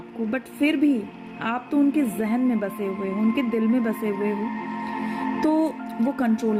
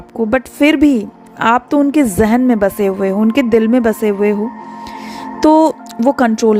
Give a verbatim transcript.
आपको, बट फिर भी आप तो उनके जहन में बसे हुए हो, उनके दिल में बसे हुए हो, तो वो कंट्रोल